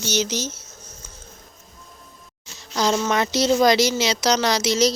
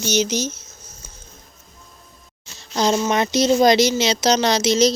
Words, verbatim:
দিয়ে দিই। আর মাটির বাড়ি নেতা না দিলে